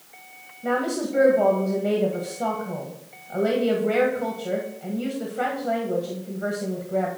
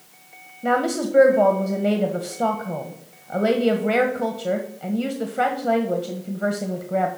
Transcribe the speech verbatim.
Now, Missus Bergwald was a native of Stockholm, a lady of rare culture, and used the French language in conversing with Grandpa.